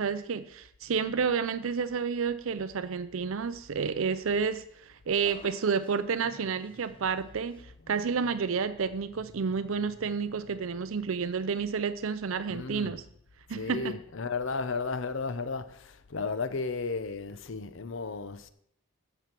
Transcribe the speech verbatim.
Sabes que siempre obviamente se ha sabido que los argentinos, eh, eso es eh, pues su deporte nacional y que aparte casi la mayoría de técnicos y muy buenos técnicos que tenemos, incluyendo el de mi selección, son Mm, argentinos. sí, es verdad, es verdad, es verdad, es verdad. La verdad que sí, hemos